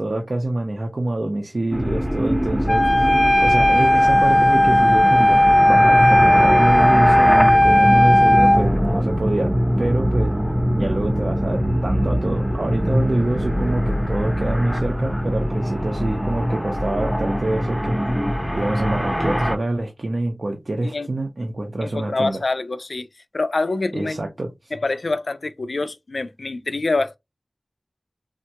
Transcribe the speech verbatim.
todo acá se maneja como a domicilios, todo, entonces, o sea, e- esa parte de que si yo quería bajar a comprar un dulce y comerme una ensalada, pues no se podía, pero pues ya luego te vas adaptando a todo. Ahorita donde vivo sí como que todo queda muy cerca, pero al principio sí como que costaba adaptarte de eso que, digamos, en Barranquilla te sales a la esquina y en cualquier Y en- esquina encuentras una encontrabas tienda. algo, sí. Pero algo que tú me, Exacto. me parece bastante curioso, me, me intriga bastante